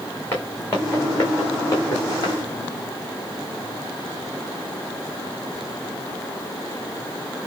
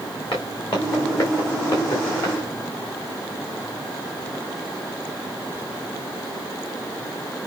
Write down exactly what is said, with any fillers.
(no speech)